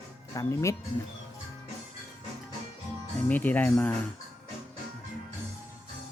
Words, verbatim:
ตามนิมิตนิมิตที่ได้มา